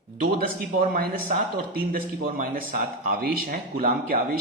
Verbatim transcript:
दो दस की पावर माइनस सात और तीन दस की पावर माइनस सात आवेश हैं, कूलाम के आवेश